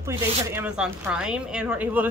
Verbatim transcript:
They have Amazon Prime and we're able to